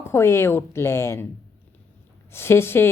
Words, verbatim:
হয়ে উঠলেন। শেষে